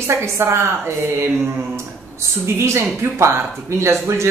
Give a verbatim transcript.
che sarà ehm, suddivisa in più parti, quindi la svolgeremo